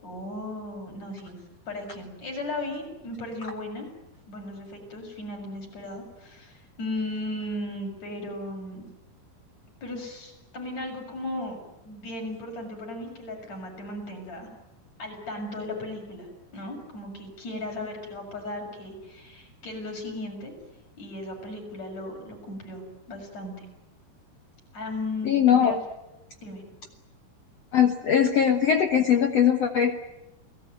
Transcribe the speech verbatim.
Oh, no, sí, ¿para qué? Esa la vi, me pareció buena, buenos efectos, final inesperado. Mm, pero, pero es también algo como bien importante para mí que la trama te mantenga al tanto de la película, ¿no? Como que quieras saber qué va a pasar, qué, qué es lo siguiente, y esa película lo, lo cumplió bastante. Am, Sí, a ver, no. dime. Es, es que fíjate que siento que eso fue